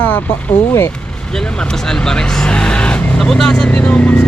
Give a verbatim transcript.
Pa uwi. Diyan lang Marcos Alvarez. Uh, Napuntasan din ako